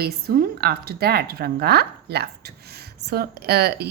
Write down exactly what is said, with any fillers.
Soon after that, Ranga left. So uh,